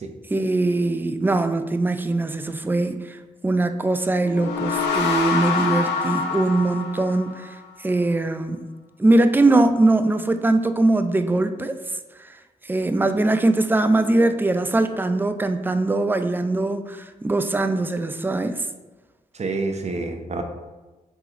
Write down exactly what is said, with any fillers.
Y no, no te imaginas, eso fue una cosa de locos. Eh, me divertí un montón. Eh, mira que no, no, no fue tanto como de golpes. Eh, más bien la gente estaba más divertida, era saltando, cantando, bailando, gozándoselas, ¿sabes? Sí, sí. Ah.